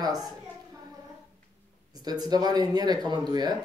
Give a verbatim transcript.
Zdecydowanie nie rekomenduję.